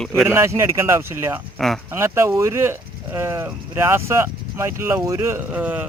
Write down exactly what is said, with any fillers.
കീടനാശിനി അടിക്കേണ്ട ആവശ്യമില്ല. അങ്ങനത്തെ ഒരു രാസമായിട്ടുള്ള ഒരു